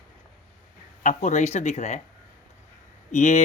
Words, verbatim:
आपको रजिस्टर दिख रहा है, ये